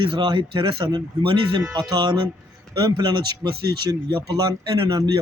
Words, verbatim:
Rahip Teresa'nın hümanizm atağının ön plana çıkması için yapılan en önemli